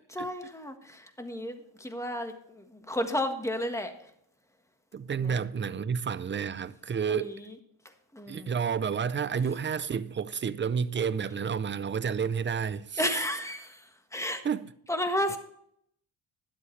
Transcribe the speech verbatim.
ใช่ค่ะอันนี้คิดว่าคนชอบเยอะเลยแหละเป็นแบบหนังในฝันเลยอะครับคืออุ้ยอืมรอแบบว่าถ้าอายุห้าสิบหกสิบแล้วมีเกมแบบนั้นออกมาเราก็จะเล่นให้ได้ตอนนั้น